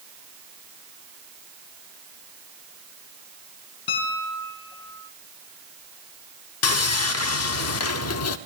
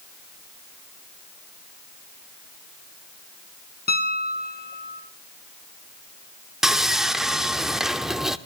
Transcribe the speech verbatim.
(no speech)